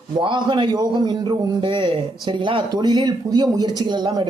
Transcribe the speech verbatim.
வாகன யோகம் இன்று உண்டு. சரிங்களா? தொழிலில் புதிய முயற்சிகள் எல்லாம்